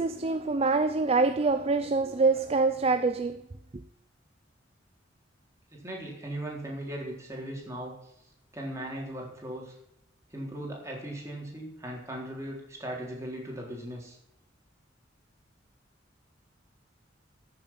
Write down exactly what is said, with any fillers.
team for managing I T operations, risk, and strategy. Definitely, anyone familiar with ServiceNow can manage workflows, improve the efficiency, and contribute strategically to the business.